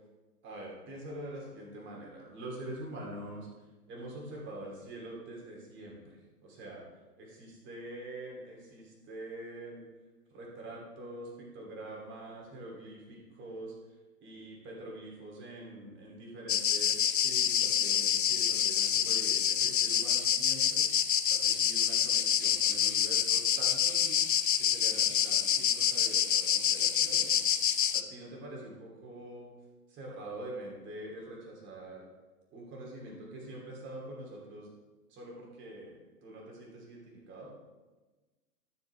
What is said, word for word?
A ver, piénsalo de la siguiente manera. Los seres humanos hemos observado el cielo desde siempre. O sea, existe, existen retratos, pictogramas, jeroglíficos y petroglifos en, en diferentes civilizaciones que nos dejan como evidencia que el ser humano siempre ha tenido una conexión con el universo, tanto así que se le han asignado signos a diversas constelaciones. ¿A ti no te parece un poco cerrado de mente el rechazar un conocimiento que siempre ha estado con nosotros solo porque tú no te sientes identificado?